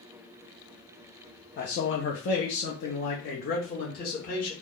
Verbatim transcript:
I saw in her face something like a dreadful anticipation.